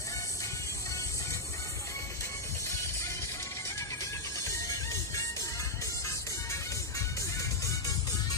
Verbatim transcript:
(no speech)